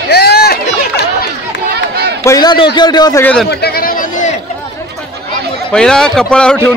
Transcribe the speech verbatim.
पहिला डोक्यावर ठेवा सगळेजण, पहिला कपाळावर ठेवून